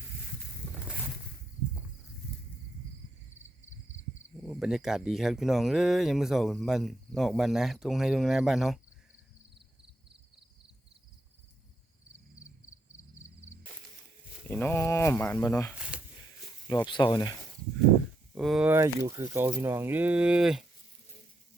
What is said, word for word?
บรรยากาศดีครับพี่น้องเอ้ยยังมือสองบ้านนอกบ้านนะตรงให้ตรงหน้าบ้านเขานี่น้อหมานบ้านเนาะรอบเสาเนี่ยเอ้ยอยู่คือเก่าพี่น้องเอ้ย